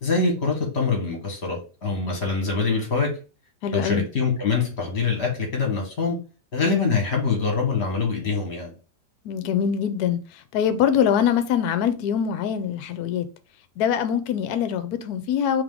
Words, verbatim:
زي كرات التمر بالمكسرات أو مثلًا زبادي بالفواكه، حلو لو أوي. شاركتيهم كمان في تحضير الأكل كده بنفسهم غالبًا هيحبوا يجربوا اللي عملوه بإيديهم يعني. جميل جدًا. طيب برضه لو أنا مثلًا عملت يوم معيّن للحلويات، ده بقى ممكن يقلل رغبتهم فيها